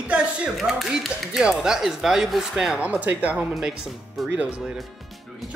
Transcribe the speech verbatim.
Eat that shit, bro. Eat that. Yo, that is valuable spam. I'm gonna take that home and make some burritos later.